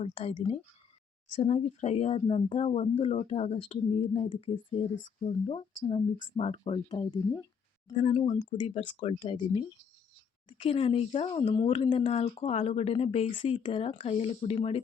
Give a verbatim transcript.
ಕೊಡ್ತಾ ಇದ್ದೀನಿ. ಚೆನ್ನಾಗಿ ಫ್ರೈ ಆದ ನಂತರ ಒಂದು ಲೋಟ ಆಗೋಷ್ಟು ನೀರನ್ನ ಇದಕ್ಕೆ ಸೇರಿಸ್ಕೊಂಡು ಚೆನ್ನಾಗಿ ಮಿಕ್ಸ್ ಮಾಡ್ಕೊಳ್ತಾ ಇದ್ದೀನಿ. ಈಗ ನಾನು ಒಂದು ಕುದಿ ಬರ್ಸ್ಕೊಳ್ತಾ ಇದ್ದೀನಿ. ಅದಕ್ಕೆ ನಾನೀಗ ಒಂದು ಮೂರರಿಂದ ನಾಲ್ಕು ಆಲೂಗಡ್ಡೆನ ಬೇಯಿಸಿ ಈ ಥರ ಕೈಯಲ್ಲಿ ಪುಡಿ ಮಾಡಿ